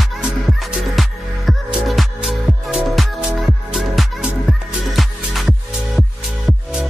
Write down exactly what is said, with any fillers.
(no speech)